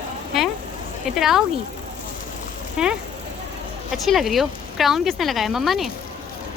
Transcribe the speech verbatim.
हैं? इधर आओगी? हैं? अच्छी लग रही हो। क्राउन किसने लगाया? मम्मा ने।